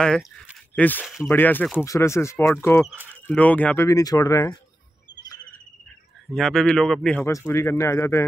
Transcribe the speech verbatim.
है। इस बढ़िया से खूबसूरत से स्पॉट को लोग यहाँ पे भी नहीं छोड़ रहे हैं। यहाँ पे भी लोग अपनी हवस पूरी करने आ जाते हैं।